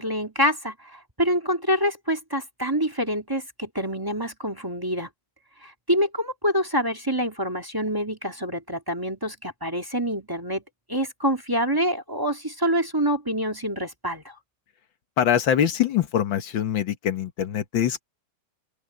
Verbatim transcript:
en casa, pero encontré respuestas tan diferentes que terminé más confundida. Dime, ¿cómo puedo saber si la información médica sobre tratamientos que aparece en Internet es confiable o si solo es una opinión sin respaldo? Para saber si la información médica en Internet es